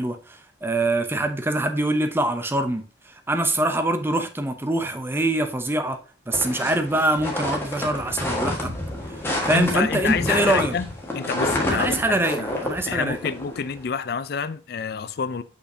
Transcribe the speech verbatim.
حلوه. آه، في حد كذا حد يقول لي اطلع على شرم. انا الصراحه برضو رحت مطروح وهي فظيعه، بس مش عارف بقى ممكن اقضي فيها شهر العسل ولا لا. فاهم؟ انت فانت انت انت عايز ايه حاجه رايك؟ رايقه؟ انت بص انا عايز انت حاجه رايقه، انا عايز حاجه احنا رايقه. ممكن ممكن ندي واحده مثلا آه، اسوان